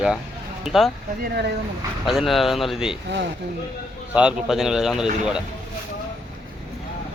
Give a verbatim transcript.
ఎంత పదిహేను వేల ఐదు వందలు ఇది సార్కు పదిహేను వేల ఐదు వందలు ఇది కూడా